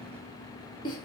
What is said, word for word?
(no speech)